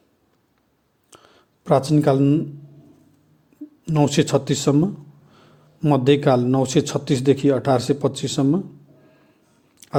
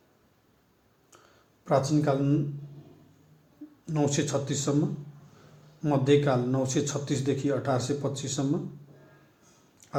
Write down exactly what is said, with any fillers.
प्राचीनकाल नौ सय छत्तीससम्म, मध्यकाल नौ सय छत्तीसदेखि अठार सय पच्चिससम्म,